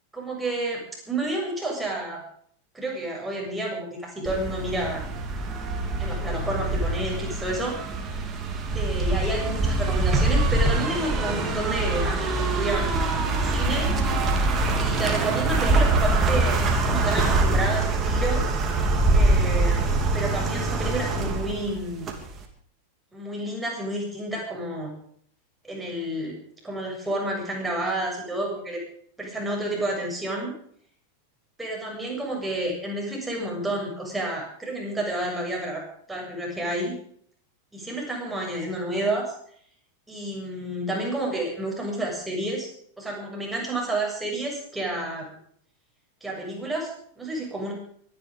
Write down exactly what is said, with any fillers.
Como que me dio mucho, o sea, creo que hoy en día como que casi todo el mundo mira en las plataformas tipo Netflix, todo eso, eh, y ahí hay muchas recomendaciones, pero también tengo como un montón de amigos que estudian cine y te recomiendan películas que capaz que no están acostumbradas a ese estilo, eh, pero también son películas como muy, muy lindas y muy distintas como en el, como la forma que están grabadas y todo, porque le prestan otro tipo de atención. Pero también como que en Netflix hay un montón, o sea, creo que nunca te va a dar la vida para ver todas las películas que hay. Y siempre están como añadiendo nuevas. Y mm, también como que me gustan mucho las series, o sea, como que me engancho más a ver series que a, que a películas. No sé si es común